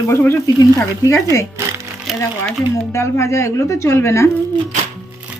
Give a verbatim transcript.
বসে বসে টিফিন খাবে, ঠিক আছে? এ দেখো আছে মুগ ডাল ভাজা, এগুলো তো চলবে না,